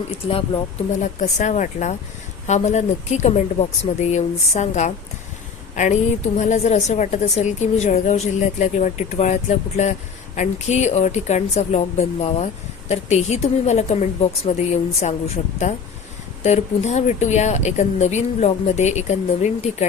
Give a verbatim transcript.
इथला ब्लॉग तुम्हाला कसा वाटला हा मला नक्की कमेंट बॉक्समध्ये येऊन सांगा. आणि तुम्हाला जर असं वाटत असेल की मी जळगाव जिल्ह्यातल्या किंवा टिटवाळ्यातल्या कुठल्या आणखी ठिकाणचा ब्लॉग बनवावा तर तेही तुम्ही मला कमेंट बॉक्समध्ये येऊन सांगू शकता. तर पुन्हा भेटूया एका नवीन ब्लॉगमध्ये एका नवीन ठिकाणी.